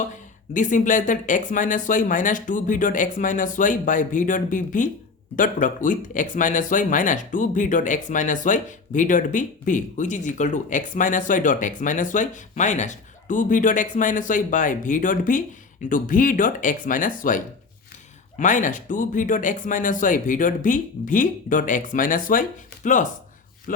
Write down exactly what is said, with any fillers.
this implies that x minus y minus two v dot x minus y by v dot b v dot product with x minus y minus two v dot x minus y v dot b v, which is equal to x minus y dot x minus y minus two v dot x minus y by v dot v into v dot x minus y minus two v dot x minus y v dot v v dot x minus y plus